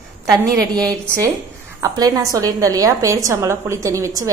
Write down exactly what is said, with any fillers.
தண்ணி ரெடி ஆயிடுச்சு. அப்படியே நான் சொல்லியிருந்தேன் இல்லையா, பேரிச்சம்பழம் புளி தண்ணி வச்சு